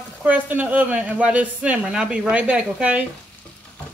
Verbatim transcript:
crust in the oven and while it's simmering. I'll be right back, okay?